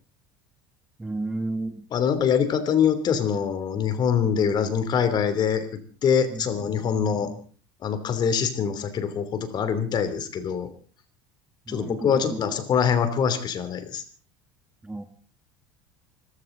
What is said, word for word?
うーん。あの、なんかやり方によっては、その、日本で売らずに海外で売って、その日本の、あの、課税システムを避ける方法とかあるみたいですけど、ちょっと僕はちょっとなんかそこら辺は詳しく知らないです。